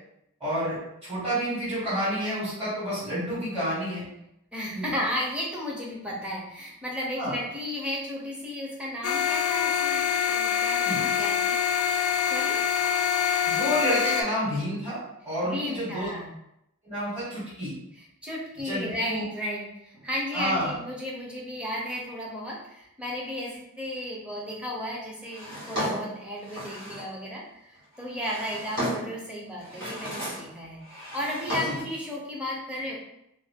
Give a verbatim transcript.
और छोटा भीम की जो कहानी है उसका तो बस लड्डू की कहानी है। हाँ, ये तो मुझे भी पता है। मतलब एक हाँ, लड़की है छोटी-सी, उसका नाम क्या था? उसने क्या क्या थी? सॉरी? वो लड़के का नाम भीम था और उनकी भीम जो था। दोस्त का नाम था चुटकी। चुटकी, जबकि राइट, राइट। हाँ जी, हाँ जी, हाँ, मुझे मुझे भी याद है थोड़ा बहुत। मैंने भी ऐसे ब देखा हुआ है, जैसे थोड़ा बहुत ऐड में देख लिया वगैरह। तो या राइट, आप बोल रहे हो, सही बात है, ये मैंने भी देखा है। और अभी आप ये शो की बात कर रहे हो,